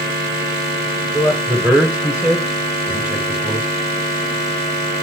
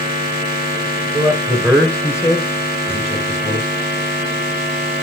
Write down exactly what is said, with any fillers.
The birds, he said.